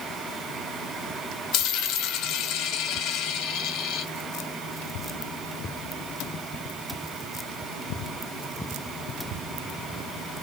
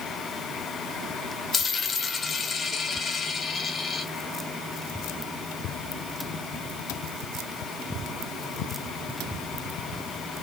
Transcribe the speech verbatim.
(no speech)